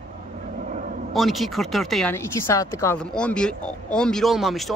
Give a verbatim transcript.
on iki kırk dörtte yani iki saatlik aldım. on bir on bir olmamıştı.